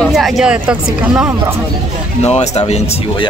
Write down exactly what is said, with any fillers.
Ya, ya de tóxico, no, bro. No, está bien chivo ya.